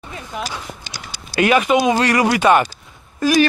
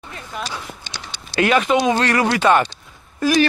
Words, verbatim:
Jak to mówi, lubi tak.